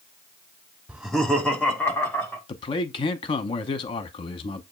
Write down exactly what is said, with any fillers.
The plague can't come where this article is, my